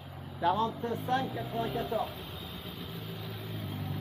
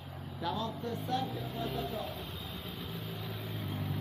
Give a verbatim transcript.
quarante-cinq quatre-vingt-quatorze.